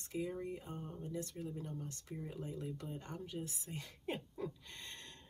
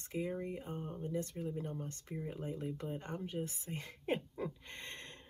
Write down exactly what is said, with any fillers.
scary, um, and that's really been on my spirit lately, but I'm just saying,